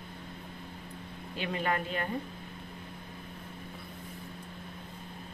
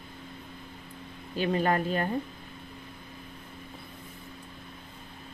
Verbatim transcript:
ये मिला लिया है।